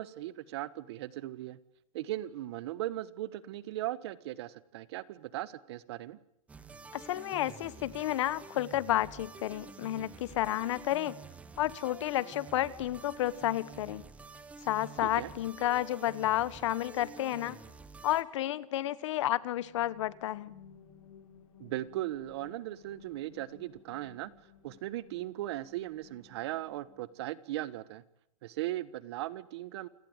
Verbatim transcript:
और सही प्रचार तो बेहद ज़रूरी है। लेकिन मनोबल मजबूत रखने के लिए और क्या किया जा सकता है? क्या आप कुछ बता सकते हैं इस बारे में? असल में ऐसी स्थिति में ना आप खुलकर बातचीत करें, मेहनत की सराहना करें और छोटे लक्ष्यों पर टीम को प्रोत्साहित करें। साथ ठीक साथ है। टीम का जो बदलाव शामिल करते हैं ना और ट्रेनिंग देने से आत्मविश्वास बढ़ता है। बिल्कुल। और ना दरअसल जो मेरे चाचा की दुकान है ना, उसमें भी टीम को ऐसे ही हमने समझाया और प्रोत्साहित किया जाता है। वैसे बदलाव में टीम का